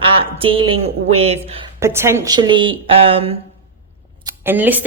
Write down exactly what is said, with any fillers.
at dealing with potentially um, enlisting